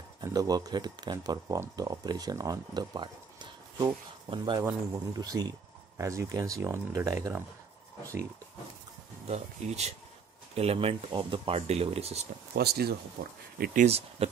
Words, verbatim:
and the workhead can perform the operation on the part. So one by one I'm going to see, as you can see on the diagram, see the each element of the part delivery system. First is a hopper. It is the